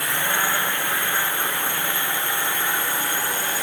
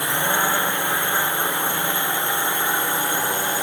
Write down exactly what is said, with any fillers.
(no speech)